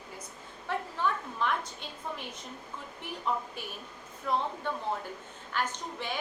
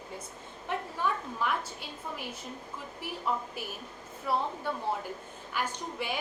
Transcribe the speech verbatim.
but not much information could be obtained from the model as to where